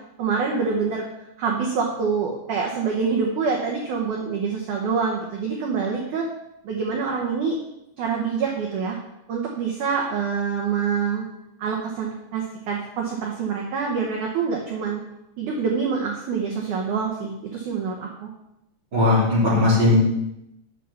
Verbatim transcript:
kemarin bener-bener habis waktu kayak sebagian hidupku ya tadi cuma buat media sosial doang gitu. Jadi kembali ke bagaimana orang ini cara bijak gitu ya untuk bisa, eee, mengalokasikan konsentrasi mereka biar mereka tuh nggak cuman hidup demi mengakses media sosial doang sih, itu sih menurut aku. Wah, informasi